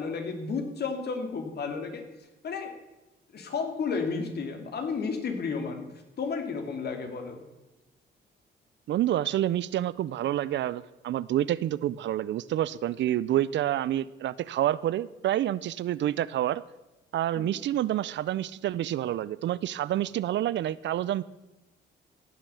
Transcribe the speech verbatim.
ভালো লাগে, দুধ চমচম খুব ভালো লাগে, মানে সবগুলোই মিষ্টি। আমি মিষ্টি প্রিয় মানুষ। তোমার কিরকম লাগে বলো? বন্ধু আসলে মিষ্টি আমার খুব ভালো লাগে, আর আমার দইটা কিন্তু খুব ভালো লাগে, বুঝতে পারছো? কারণ কি দইটা আমি রাতে খাওয়ার পরে প্রায় আমি চেষ্টা করি দইটা খাওয়ার। আর মিষ্টির মধ্যে আমার সাদা মিষ্টিটা বেশি ভালো লাগে। তোমার কি সাদা মিষ্টি ভালো লাগে নাকি কালো জাম?